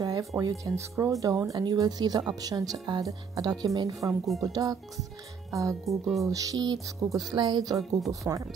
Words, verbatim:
Drive, or you can scroll down and you will see the option to add a document from Google Docs, uh, Google Sheets, Google Slides, or Google Forms.